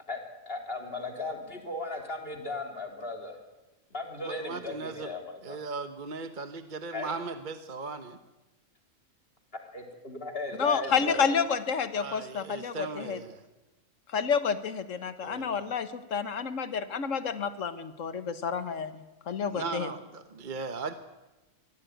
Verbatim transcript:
I, I, Malakan, people want to calm you down, my brother. No, خلي خليه قدها يا كوستا خليه قدها خليه قدها هناك أنا والله شفت أنا أنا ما أقدر أنا ما أقدر نطلع من طوري بصراحة يعني خليه قدها